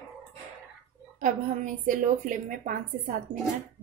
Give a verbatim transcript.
अब हम इसे लो फ्लेम में पाँच से सात मिनट